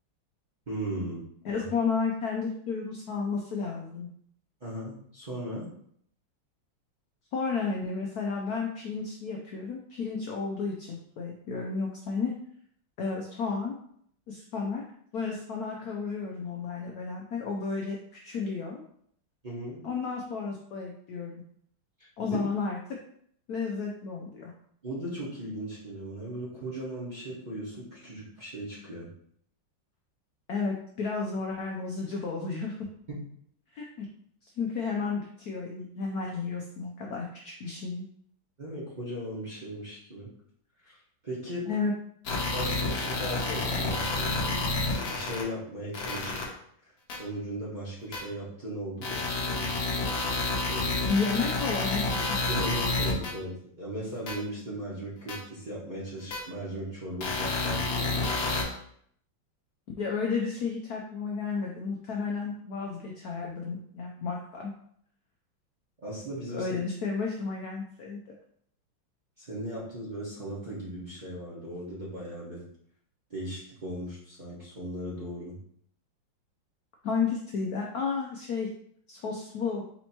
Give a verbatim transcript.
E, sonra kendi suyunu salması lazım. Hı hı. Sonra? Sonra hani mesela ben pirinçli yapıyorum. Pirinç olduğu için su ekliyorum. Yoksa hani e, soğan, ıspanak, böyle ıspanağı kavuruyorum onlarla beraber. O böyle küçülüyor. Hı hı. Ondan sonra su ekliyorum. O Ve zaman artık lezzetli oluyor. o da çok ilginç geliyor bana. Böyle kocaman bir şey koyuyorsun, küçücük bir şey çıkıyor. Evet, biraz moral bozucu da oluyor. Çünkü hemen bitiyor. Hemen yiyorsun o kadar küçük bir şeyi. Değil mi? Kocaman bir şeymiş gibi. Peki Evet. başka bir şey daha sorayım. Şey yapma, eklemek sonucunda başka bir şey yaptığın oldu mu? Yemek olarak Yemek evet, evet. Ya mesela benim işte mercimek köftesi yapmaya çalışıp mercimek çorbası yapmam gibi. ya öyle bir şey hiç aklıma gelmedi. Muhtemelen vazgeçerdim yapmaktan. Aslında bizim Öyle bir se- şey başıma gelseydi. seninle yaptığımız böyle salata gibi bir şey vardı. Orada da bayağı bir değişiklik olmuştu sanki sonlara doğru. Hangisiydi? Aa şey soslu.